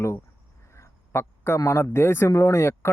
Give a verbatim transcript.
పక్క మన దేశంలోని ఎక్కడ